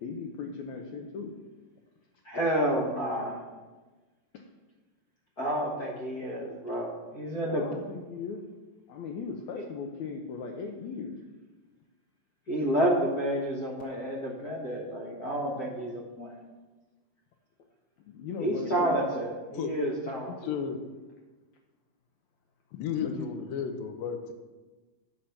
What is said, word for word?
He be preaching that shit too. Hell nah. I don't think he is, bro. He's in the. I don't think he is. I mean, he was festival king for like eight years. He left the majors and went independent. Like I don't think he's a plant. You know, He's but he also talented. He put is talented. to you hit but it you on the head though, right?